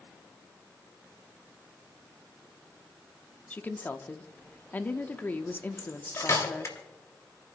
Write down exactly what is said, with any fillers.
She consulted, and in a degree was influenced by her.